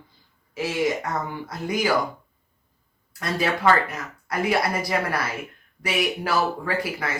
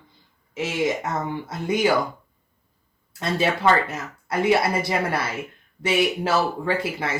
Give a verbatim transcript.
a um, a Leo and their partner, a Leo and a Gemini, they now recognize